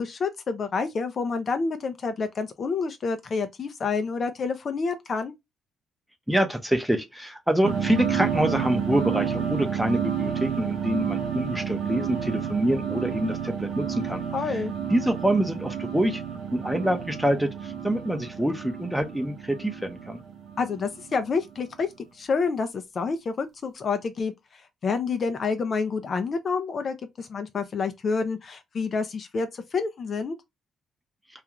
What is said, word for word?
Geschützte Bereiche, wo man dann mit dem Tablet ganz ungestört kreativ sein oder telefonieren kann? Ja, tatsächlich. Also viele Krankenhäuser haben Ruhebereiche oder kleine Bibliotheken, in denen man ungestört lesen, telefonieren oder eben das Tablet nutzen kann. Toll. Diese Räume sind oft ruhig und einladend gestaltet, damit man sich wohlfühlt und halt eben kreativ werden kann. Also das ist ja wirklich richtig schön, dass es solche Rückzugsorte gibt. Werden die denn allgemein gut angenommen oder gibt es manchmal vielleicht Hürden, wie dass sie schwer zu finden sind?